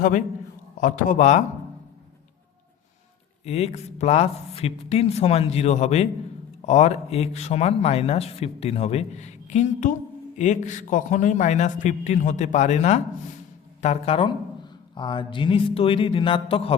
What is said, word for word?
হবে অথবা x plus fifteen সমান জিরো হবে অর এক্স সমান মাইনাস ফিফটিন হবে। কিন্তু এক্স কখনোই মাইনাস ফিফটিন হতে পারে না, তার কারণ জিনিস তৈরি ঋণাত্মক হবে।